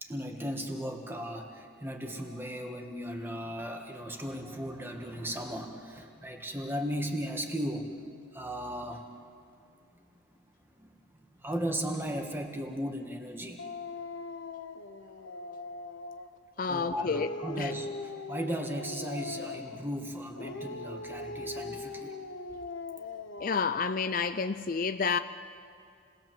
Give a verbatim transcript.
you know it tends to work uh, in a different way when you're uh, you know storing food uh, during summer, right? So that makes me ask you, uh, how does sunlight affect your mood and energy? Ah, And okay. uh, how does why does exercise uh, improve uh, mental uh, clarity scientifically? Yeah, I mean, I can say that